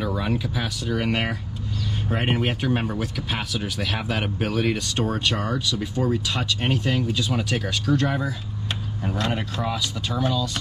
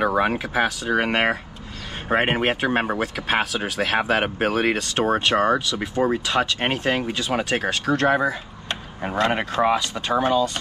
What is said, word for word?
a run capacitor in there, right? And we have to remember with capacitors, they have that ability to store a charge. So before we touch anything, we just want to take our screwdriver and run it across the terminals.